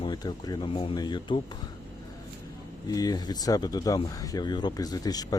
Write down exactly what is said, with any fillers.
Підтримуєте україномовний YouTube. І від себе додам, я в Європі з дві тисячі першого